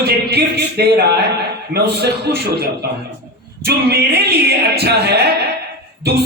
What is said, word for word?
मुझे गिफ्ट दे रहा है मैं उससे खुश हो जाता हूं। जो मेरे लिए अच्छा है